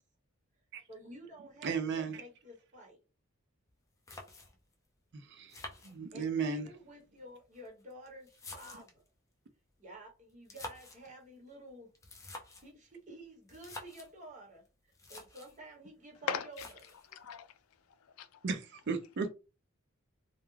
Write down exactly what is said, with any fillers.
But you don't have Amen. to take this fight. Amen. Even with your, your daughter's father, yeah, you guys have a little, he, she, he's good to your daughter, but sometimes he gets on your nerves.